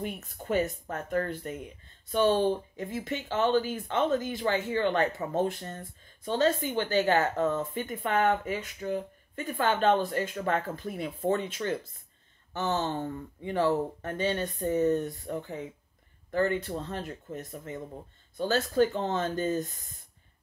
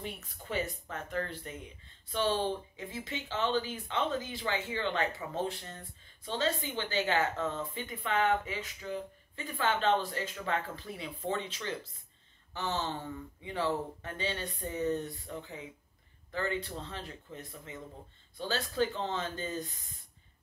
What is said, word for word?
week's quest by Thursday. So if you pick all of these, all of these right here are like promotions. So let's see what they got. Uh, fifty-five extra, fifty-five dollars extra by completing forty trips. Um, you know, and then it says, okay, thirty to one hundred quests available. So let's click on this